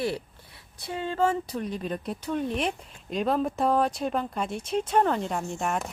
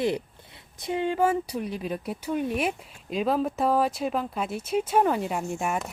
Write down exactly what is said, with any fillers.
칠 번 튤립, 이렇게 튤립 일 번부터 칠 번까지 칠천 원이랍니다.